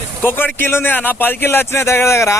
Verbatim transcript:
ఒక్కొక్కటి కిలో ఉంది అన్న, పది కిలో వచ్చినాయి దగ్గర దగ్గర.